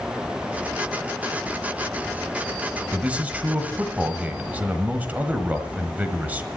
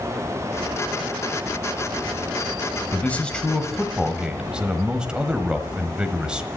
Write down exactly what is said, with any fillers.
But this is true of football games and of most other rough and vigorous